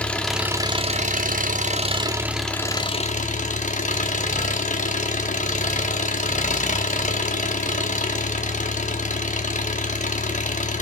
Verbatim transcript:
(no speech)